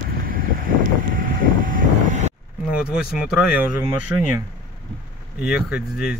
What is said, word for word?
Ну вот восемь утра, я уже в машине. Ехать здесь